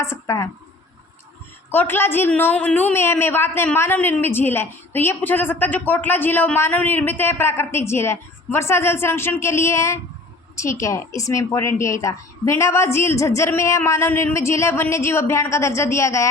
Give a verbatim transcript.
सकता है। कोटला झील नू में है, मेवात में मानव निर्मित झील है। तो ये पूछा जा सकता है जो कोटला झील है वो मानव निर्मित है, प्राकृतिक झील है। वर्षा जल संरक्षण के लिए है, ठीक है, इसमें इंपॉर्टेंट यही था। भिंडाबाद झील झज्जर में है, मानव निर्मित झील है, वन्य जीव अभ्यारण्य का दर्जा दिया गया है।